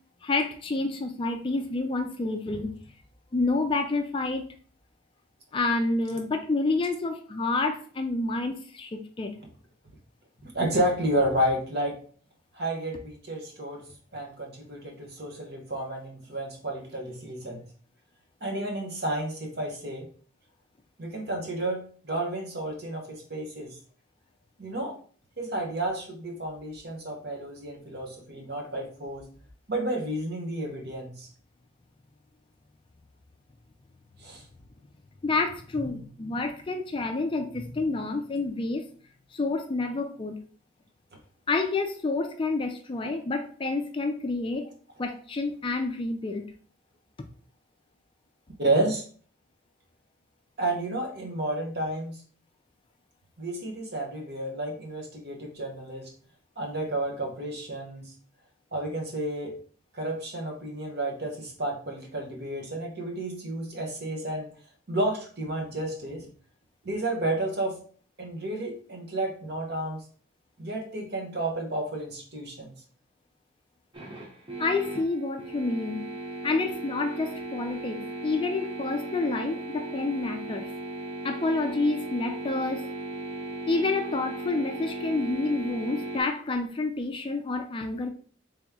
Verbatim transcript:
helped change society's view on slavery. No battle fight, and uh, but millions of hearts and minds shifted. Exactly, you are right. Like Harriet Beecher Stone's pen contributed to social reform and influenced political decisions. And even in science, if I say, we can consider Darwin's origin of species. You know, his ideas should be foundations of biology and philosophy, not by force, but by reasoning the evidence. That's true. Words can challenge existing norms in ways swords never could. I guess swords can destroy, but pens can create, question, and rebuild. Yes, and you know, in modern times, we see this everywhere, like investigative journalists, undercover corporations, or we can say corruption, opinion writers spark political debates, and activities use essays and blogs to demand justice. These are battles of in really intellect, not arms, yet they can topple powerful institutions. I see what you mean. And it's not just politics. Even in personal life, the pen matters. Apologies, letters, even a thoughtful message can heal wounds that confrontation or anger